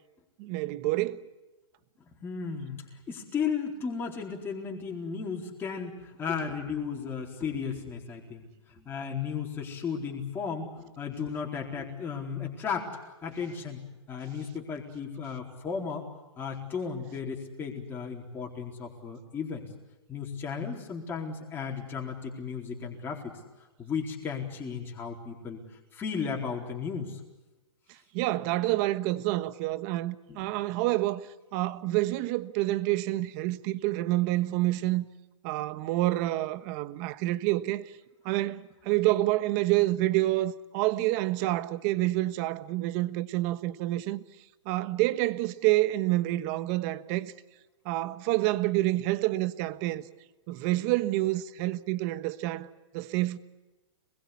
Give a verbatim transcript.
Maybe boring? Hmm. Still, too much entertainment in news can uh, reduce uh, seriousness, I think. Uh, news should inform, uh, do not attack, um, attract attention. Uh, newspaper keep uh, former uh, tone, they respect the importance of uh, events. News channels sometimes add dramatic music and graphics, which can change how people feel about the news. Yeah, that is a valid concern of yours. And uh, however, uh, visual representation helps people remember information uh, more uh, um, accurately. Okay, I mean, I mean, talk about images, videos, all these and charts. Okay, visual chart, visual depiction of information. Uh, they tend to stay in memory longer than text. Uh, for example, during health awareness campaigns, visual news helps people understand the safe